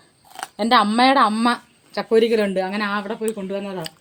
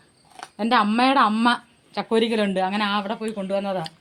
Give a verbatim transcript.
എൻ്റെ അമ്മയുടെ അമ്മ ചക്കൂരിക്കലുണ്ട്, അങ്ങനെ ആ അവിടെ പോയി കൊണ്ടുവന്നതാണ്.